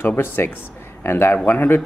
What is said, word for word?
October sixth, and that one hundred